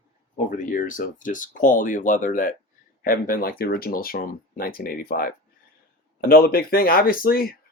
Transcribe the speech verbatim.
over the years of just quality of leather that haven't been like the originals from nineteen eighty-five. Another big thing, obviously,